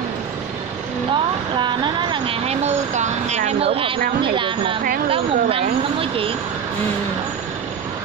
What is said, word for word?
Đó là nó nói là ngày hai mươi, còn ngày làm hai mươi ai mà không đi làm là có một năm nó mới chuyển. Ừ.